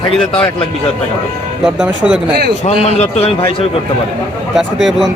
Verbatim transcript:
থাকিতে তাও এক লাখ বিশ হাজার টাকা দরদামের সুযোগ নেই, সম্মান যতটুকু আমি ভাই হিসাবে করতে পারি। আজকে থেকে